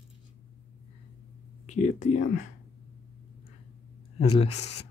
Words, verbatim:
két ilyen. Ez lesz.